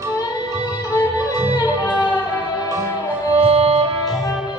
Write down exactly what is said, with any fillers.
(no speech)